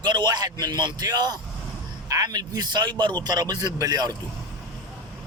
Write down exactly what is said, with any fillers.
جاروا واحد من منطقه عامل فيه سايبر وترابيزه بلياردو.